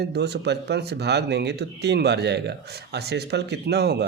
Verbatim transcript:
दो सौ पचपन से भाग देंगे तो तीन बार जाएगा और शेषफल कितना होगा